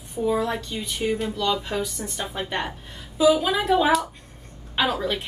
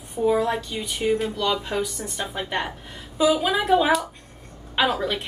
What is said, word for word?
for like YouTube and blog posts and stuff like that. But when I go out, I don't really